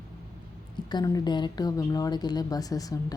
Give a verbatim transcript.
ఇక్కడ నుండి డైరెక్ట్గా వేములవాడకి వెళ్ళే బస్సెస్ ఉంటాయి.